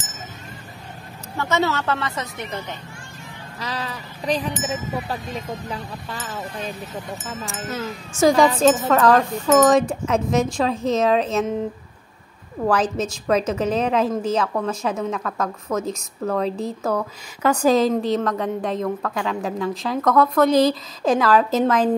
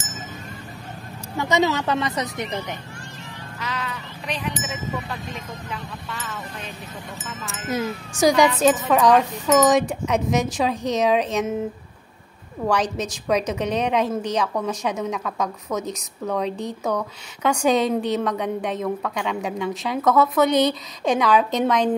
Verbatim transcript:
Magkano nga pa-massage dito, te? Ah, three hundred po pag likod lang apa o kaya likod o kamay. Hmm. So that's uh, it for our food adventure here in White Beach, Puerto Galera. Hindi ako masyadong nakapag-food explore dito kasi hindi maganda yung pakiramdam ng tiyan ko. Hopefully, in our in my